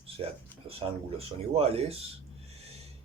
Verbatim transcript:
o sea, los ángulos son iguales,